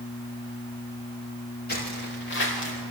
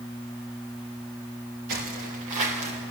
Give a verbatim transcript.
(no speech)